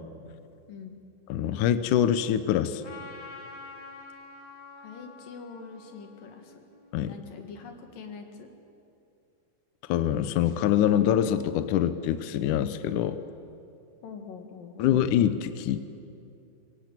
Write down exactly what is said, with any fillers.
음.あのハイチオール C プラス。ハイチオール C プラス。はい。何それ、美白系のやつ？多分その体のだるさとか取るっていう薬なんですけど、ほうほうほう。これがいいって聞いて。